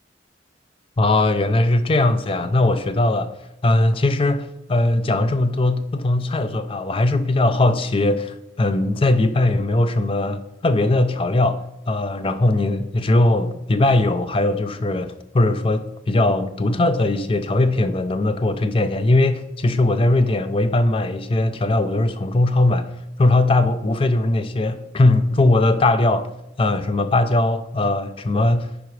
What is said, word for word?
哦，原来是这样子呀，那我学到了。嗯，其实，呃，讲了这么多不同菜的做法，我还是比较好奇，嗯，在迪拜有没有什么特别的调料？呃，然后你只有迪拜有，还有就是或者说比较独特的一些调味品的，能不能给我推荐一下？因为其实我在瑞典，我一般买一些调料，我都是从中超买，中超大部无非就是那些中国的大料。呃，什么芭蕉，呃，什么